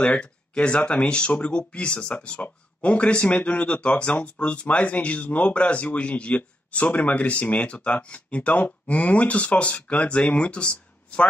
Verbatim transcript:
alerta, que é exatamente sobre golpistas, tá, pessoal? Com o crescimento do NeuroDetox, é um dos produtos mais vendidos no Brasil hoje em dia sobre emagrecimento, tá? Então, muitos falsificantes aí, muitos